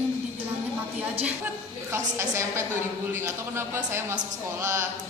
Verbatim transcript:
Dibilangnya mati aja. Pas S M P tuh dibully, atau kenapa saya masuk sekolah